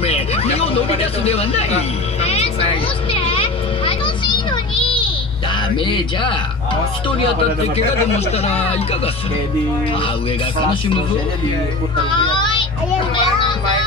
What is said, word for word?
身を乗り出すではない。えー、そうして楽しいのに。ダメじゃ。人に当たって怪我でもしたらいかがする。母上が悲しむぞ。はーい、ごめんなさい。